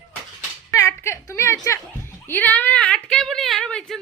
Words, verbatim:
আটকে তুমি আচ্ছা ইরা আমরা আটকাইবো নি আর বাইছেন